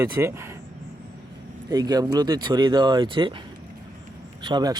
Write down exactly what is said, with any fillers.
হয়েছে, এই গ্যাপগুলোতে ছড়িয়ে দেওয়া হয়েছে সব এক